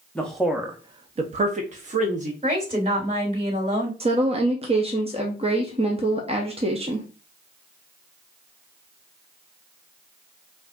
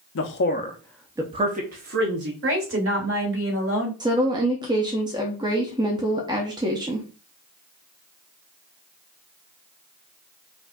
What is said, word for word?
the horror, the perfect frenzy. Grace did not mind being alone. Subtle indications of great mental agitation.